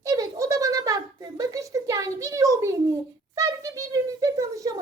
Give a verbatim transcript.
Evet, o da bana baktı. Bakıştık yani, biliyor beni. Sadece birbirimizle tanışamadık.